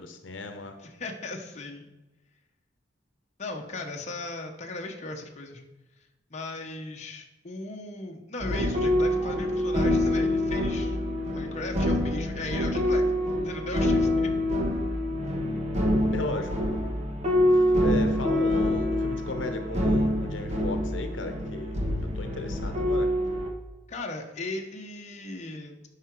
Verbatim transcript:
pro cinema. É, sim. Não, cara, essa tá cada vez pior essas coisas. Mas o... Não, eu ia isso, o Jack Black faz bem personagens, né? Ele fez Minecraft, é um bicho, e aí ele é o Jack Black. Entendeu? Não é o Steve Smith. É lógico. É, fala um filme de comédia com o Jamie Foxx aí, cara, que eu tô interessado agora. Cara, ele...